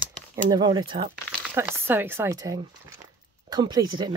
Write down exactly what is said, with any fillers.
in the roller top. That's so exciting. Completed it.